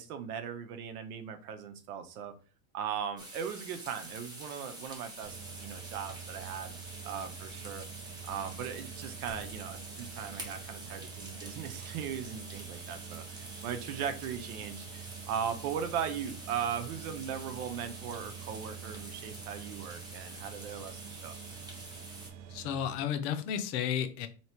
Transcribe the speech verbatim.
still met everybody and I made my presence felt. So um, it was a good time. It was one of the, one of my best, you know, jobs that I had uh, for sure. Um, but it just kind of, you know, through time I got kind of tired of doing business news and things like that. So my trajectory changed. Uh, but what about you? Uh, who's a memorable mentor or coworker who shaped how you work, and how did their lessons show? So I would definitely say it.